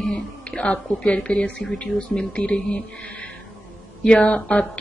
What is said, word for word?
हैं कि आपको प्यारी प्यारी ऐसी वीडियोस मिलती रहें या आप